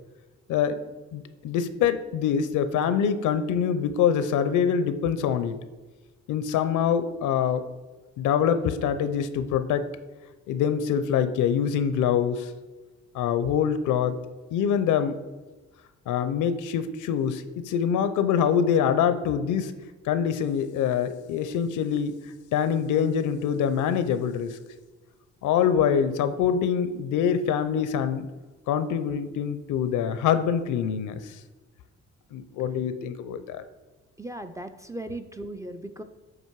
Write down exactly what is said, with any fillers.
Uh, d- Despite this, the family continue because the survival depends on it. In somehow uh, develop strategies to protect themselves, like uh, using gloves, uh, whole cloth, even the uh, makeshift shoes. It's remarkable how they adapt to this condition, uh, essentially turning danger into the manageable risks, all while supporting their families and contributing to the urban cleanliness. What do you think about that? Yeah, that's very true here because